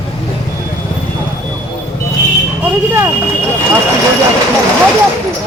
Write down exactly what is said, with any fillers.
Abhijit